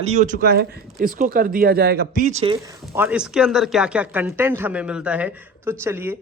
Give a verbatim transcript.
खाली हो चुका है, इसको कर दिया जाएगा पीछे। और इसके अंदर क्या क्या कंटेंट हमें मिलता है तो चलिए